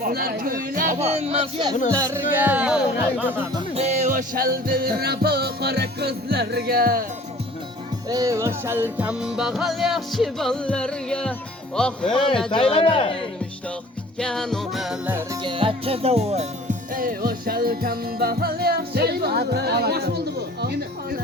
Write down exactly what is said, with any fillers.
Bunlar kuyladım masoflarga, ey o'shaldir qora ko'zlarga, ey o'shal kambag'al yaxshi bolalarga, oq qora jonim ishtoq kutgan onalarga. Qachada voy. Ey o'shal kambag'al yaxshi bolalarga.